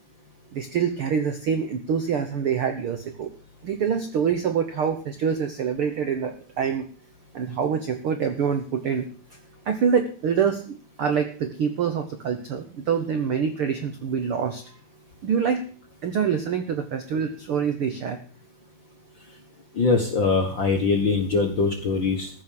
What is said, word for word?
They still carry the same enthusiasm they had years ago. They tell us stories about how festivals were celebrated in that time and how much effort everyone put in. I feel that elders are like the keepers of the culture. Without them, many traditions would be lost. Do you like enjoy listening to the festival stories they share? Yes, uh, I really enjoyed those stories.